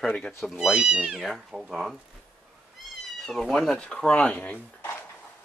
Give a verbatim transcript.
try to get some light in here. Hold on. So the one that's crying